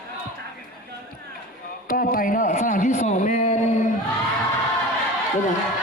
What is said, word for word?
ต่อไปเนาะสถานที่สองแมน